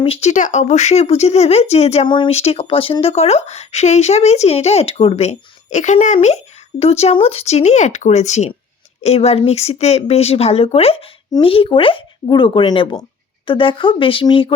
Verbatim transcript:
মিষ্টিটা অবশ্যই বুঝে দেবে, যে যেমন মিষ্টি পছন্দ করো সেই হিসাবেই চিনিটা অ্যাড করবে। এখানে আমি দু চামচ চিনি অ্যাড করেছি। এবার মিক্সিতে বেশ ভালো করে মিহি করে গুঁড়ো করে নেব। তো দেখো বেশ মিহি